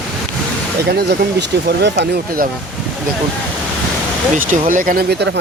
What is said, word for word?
এখানে যখন বৃষ্টি পড়বে পানি উঠে যাবে, দেখুন বৃষ্টি হলে এখানে ভিতরে